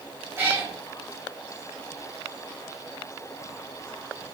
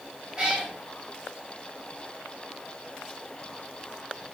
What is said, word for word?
(no speech)